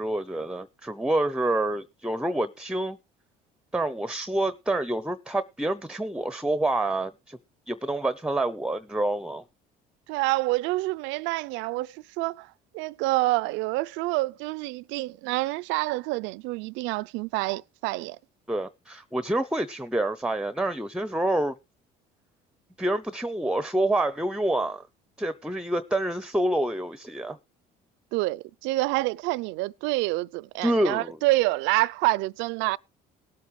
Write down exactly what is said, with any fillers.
我觉得，只不过是有时候我听，但是我说，但是有时候他别人不听我说话呀，就也不能完全赖我，你知道吗？对啊，我就是没赖你啊，我是说那个有的时候就是一定狼人杀的特点就是一定要听发发言。对，我其实会听别人发言，但是有些时候别人不听我说话也没有用啊，这不是一个单人 solo 的游戏啊。对，这个还得看你的队友怎么样，然后队友拉胯就真拉。